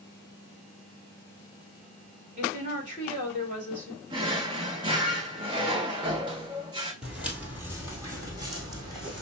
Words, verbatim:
If in our trio there was this...